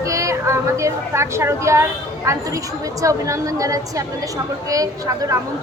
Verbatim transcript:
আজকে আমাদের প্রাক শারদীয়ার আন্তরিক শুভেচ্ছা অভিনন্দন জানাচ্ছি আপনাদের সকলকে সাদর আমন্ত্রণ।